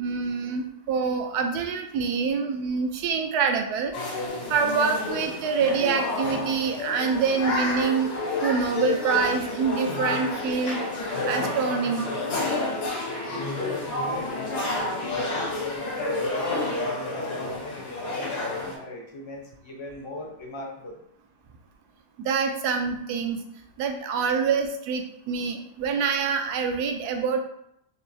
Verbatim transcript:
Mm, oh, absolutely. Mm, she incredible. Her work with radioactivity and then winning two Nobel Prize in different fields astounding. Her achievements even more remarkable. That's some things that always trick me when I, I read about